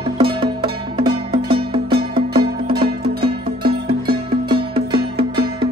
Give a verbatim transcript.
(no speech)